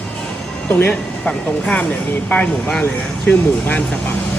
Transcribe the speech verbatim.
ตรงนี้ฝั่งตรงข้ามเนี่ยมีป้ายหมู่บ้านเลยนะชื่อหมู่บ้านสปา